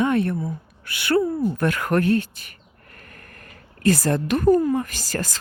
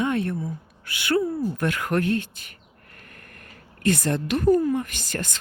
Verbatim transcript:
йому шум верховіть, і задумався